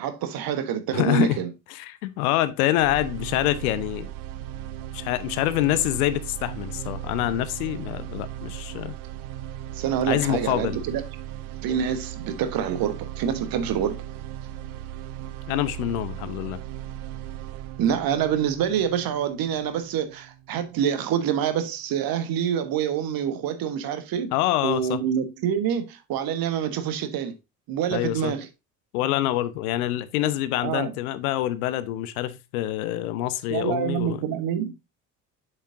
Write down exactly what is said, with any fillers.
حتى صحتك هتتاخد منك هنا. اه انت هنا قاعد مش عارف يعني، مش عارف, مش عارف الناس ازاي بتستحمل الصراحة. انا عن نفسي ما- لا مش بس انا اقول لك عايز حاجه على قد مقابل. كده، في ناس بتكره الغربه، في ناس ما بتحبش الغربه. انا مش منهم الحمد لله. لا انا بالنسبه لي يا باشا وديني انا بس، هات لي خد لي معايا بس اهلي وابويا وامي واخواتي ومش عارف ايه، اه اه صح. ومكيني وعلى النعمه ما تشوف وشي تاني ولا في ايوه صح. دماغي. ولا انا برضو يعني ال- في ناس بيبقى عندها اه انتماء بقى والبلد ومش عارف، آه، مصر لا يا لا يا امي عم و... فلانين،